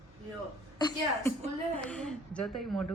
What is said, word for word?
જો ક્યાં સ્કૂલે જો તો ઈ મોઢું